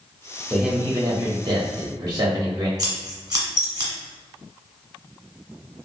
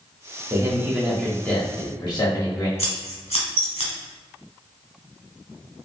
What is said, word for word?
To him, even after death, did Persephone grant